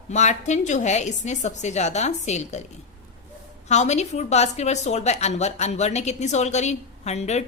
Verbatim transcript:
Martin जो है इसने सबसे ज्यादा सेल करी। How many fruit basket were sold by Anwar, Anwar ने कितनी सोल्ड करी, हंड्रेड